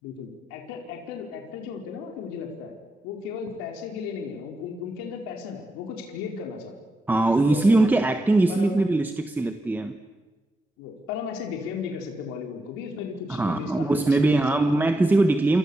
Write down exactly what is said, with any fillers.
बिल्कुल। Actor actor actor जो होते हैं ना वहाँ पे, मुझे लगता है वो केवल पैसे के लिए नहीं है, उन, उन, उनके अंदर पैशन है, वो कुछ क्रिएट करना चाहते हैं। हाँ, तो इसलिए उनकी एक्टिंग पर इसलिए इतनी हम रियलिस्टिक सी लगती है। पर हम ऐसे डिफेम नहीं कर सकते बॉलीवुड को भी, उसमें भी कुछ हाँ, चीजें सामने आ उसमें भी सकती है हाँ, जैसे कि मैं किसी को डिक्लेम